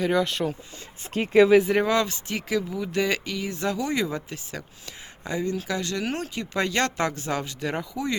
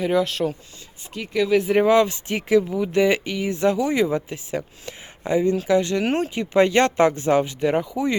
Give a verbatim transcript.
Говорю, а що, скільки визрівав, стільки буде і загоюватися? А він каже, ну, типа, я так завжди рахую.